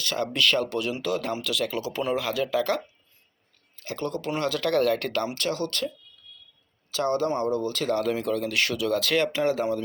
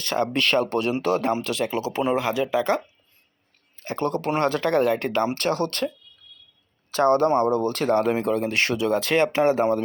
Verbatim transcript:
ছাব্বিশ সাল পর্যন্ত দাম চাচ্ছে এক লক্ষ পনেরো হাজার টাকা। এক লক্ষ পনেরো হাজার টাকা গাড়িটির দাম চা হচ্ছে। চাওয়া দাম আবারও বলছি, দামাদামি করার কিন্তু সুযোগ আছে, আপনারা দামাদামি